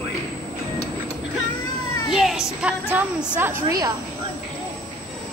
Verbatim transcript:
Yes, Pat Thomas, that's Rhea.